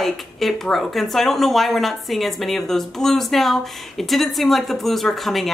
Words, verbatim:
like it broke. And so I don't know why we're not seeing as many of those blues now. It didn't seem like the blues were coming out.